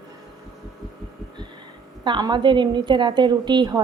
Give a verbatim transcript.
তা আমাদের এমনিতে রাতে রুটিই হয়।